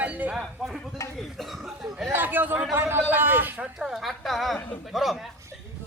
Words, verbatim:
হ্যাঁ পরের পথে দেখি এটা কেউ জন পায় না সাতটা সাতটা হ্যাঁ ধরো